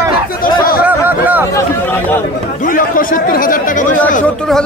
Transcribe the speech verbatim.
দুই লক্ষ সত্তর হাজার টাকা।